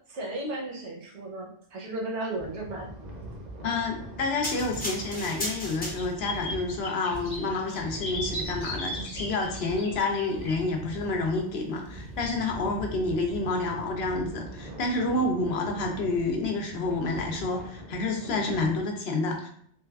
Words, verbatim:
钱一般是谁出呢？还是说大家轮着买？嗯，大家谁有钱谁买，因为有的时候家长就是说啊，我妈妈我想吃零食是干嘛的，就是要钱，家里人也不是那么容易给嘛。但是呢，偶尔会给你一个一毛两毛这样子。但是如果五毛的话，对于那个时候我们来说，还是算是蛮多的钱的。